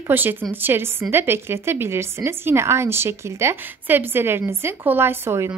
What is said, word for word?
poşetin içerisinde bekletebilirsiniz. Yine aynı şekilde sebzelerinizin kolay soyulması